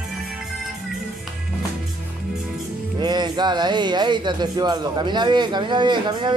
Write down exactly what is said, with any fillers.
Bien, Cara, ahí, ahí trato de llevarlo. Camina bien, camina bien, camina bien.